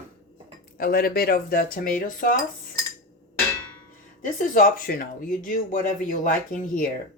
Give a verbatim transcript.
a little bit of the tomato sauce. This is optional. You do whatever you like in here.